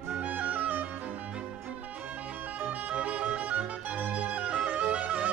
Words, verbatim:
(no speech)